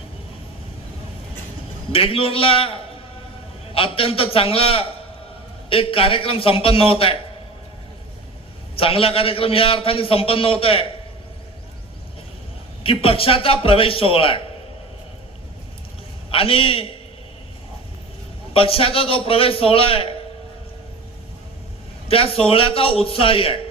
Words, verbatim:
देगलूरला अत्यंत चांगला एक कार्यक्रम संपन्न होत आहे. चांगला कार्यक्रम या अर्थाने संपन्न होत आहे की पक्षाचा प्रवेश सोहळा आहे आणि पक्षाचा जो प्रवेश सोहळा आहे त्या सोहळ्याचा उत्साहही आहे.